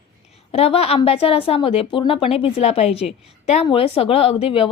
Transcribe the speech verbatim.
रवा आंब्याच्या रसामध्ये पूर्णपणे भिजला पाहिजे, त्यामुळे सगळं अगदी व्यवस्थित